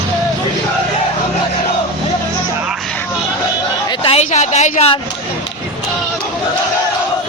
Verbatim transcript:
Tayo siya, tayo siya.